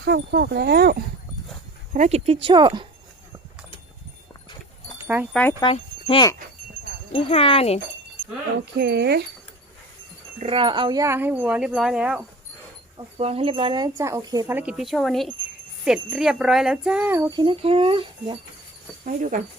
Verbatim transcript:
เข้าคอกแล้วภารกิจพิชโชไปไปไปแห่อีห้านี่โอเคเราเอาหญ้าให้วัวเรียบร้อยแล้วเอาเฟืองให้เรียบร้อยแล้วจ้าโอเคภารกิจพิชโชวันนี้เสร็จเรียบร้อยแล้วจ้าโอเคนะคะเดี๋ยวให้ดูกัน